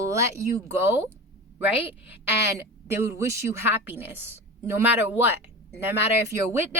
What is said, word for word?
let you go, right? And they would wish you happiness no matter what. No matter if you're with